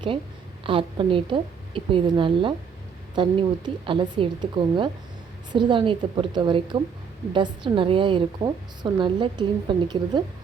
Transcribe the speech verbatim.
Okay, add பண்ணிவிட்டு இப்போ இது நல்லா தண்ணி ஊற்றி அலசி எடுத்துக்கோங்க. சிறுதானியத்தை பொறுத்த வரைக்கும் டஸ்ட்டு நிறையா இருக்கும். ஸோ நல்லா க்ளீன் பண்ணிக்கிறது